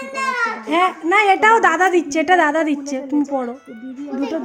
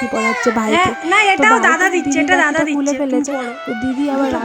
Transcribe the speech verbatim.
পড়াচ্ছে ভাই। না এটাও দাদা দিচ্ছে, এটা দাদা দিচ্ছে ফেলেছে। তো দিদি আবার